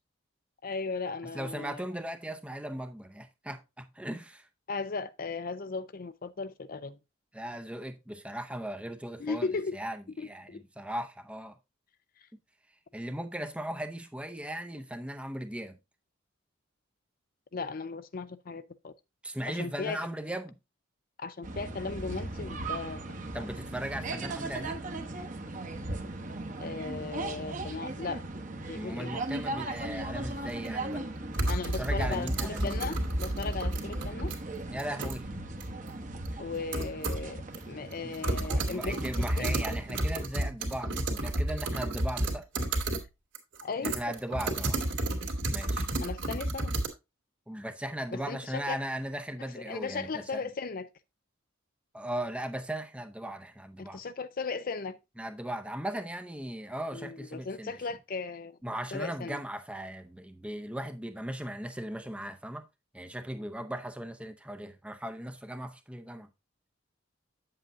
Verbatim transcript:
ايوه، لا بس لو انا سمعتهم دلوقتي اسمع ايه لما اكبر يعني. هذا آه، هذا ذوقي المفضل في الاغاني. لا ذوقك بصراحة ما غير ذوقي خالص يعني، يعني بصراحة اه. اللي ممكن اسمعه هادي شوية يعني الفنان عمرو دياب. لا، انا ما بسمعش الحاجات دي خالص. تسمعيش عشان الفنان فيها عمرو دياب؟ عشان فيها كلام رومانسي وده. طب بتتفرج على الفنان عمرو اديب؟ آه فما لا، مش امال بيجي. مهتمة بالاعلام ازاي يعني بقى؟ انا بتفرج بتفرج على على مين طيور كده؟ الجنة، بتفرج على طيور الجنة يا لهوي. و م- آه، ام كلثوم. ما احنا يعني احنا كده ازاي قد بعض؟ احنا كده ان احنا قد بعض صح؟ ايوه، احنا قد بعض اه. ماشي. انا في ثانية سنة. بس احنا قد بس بعض انت عشان انا انا شكلك انا داخل بدري انت قوي يعني شكلك بس. سابق سنك. اه لا بس انا احنا قد بعض، احنا قد انت بعض. شكلك سابق سنك. احنا قد بعض عامة يعني اه شكلي مم، بس سابق انت سني شوية. شكلك آه، ما هو عشان سابق انا في سنك. جامعة فالواحد بيبقى ماشي مع الناس اللي ماشي معاها فاهمة؟ يعني شكلك بيبقى اكبر حسب الناس اللي انت حواليها، انا حوالي الناس في جامعة فشكلي في جامعة.